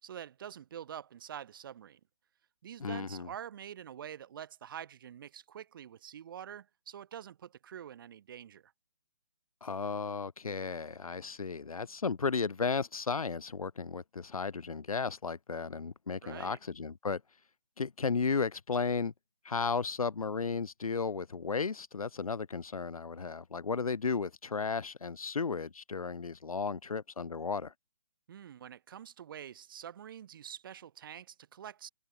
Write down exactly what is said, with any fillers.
so that it doesn't build up inside the submarine. These vents Mm-hmm. are made in a way that lets the hydrogen mix quickly with seawater, so it doesn't put the crew in any danger. Okay, I see. That's some pretty advanced science working with this hydrogen gas like that and making Right. oxygen. But ca- can you explain how submarines deal with waste? That's another concern I would have. Like, what do they do with trash and sewage during these long trips underwater? Hmm, when it comes to waste, submarines use special tanks to collect